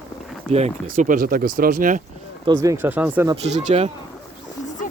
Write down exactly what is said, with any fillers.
Pięknie, super, że tak ostrożnie. To zwiększa szanse na przeżycie.